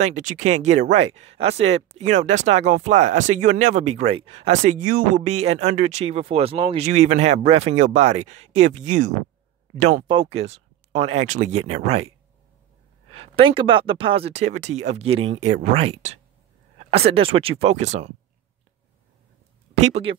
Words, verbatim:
think that you can't get it right. I said, you know, that's not going to fly. I said, you'll never be great. I said, you will be an underachiever for as long as you even have breath in your body if you don't focus on actually getting it right. Think about the positivity of getting it right. I said, that's what you focus on. People get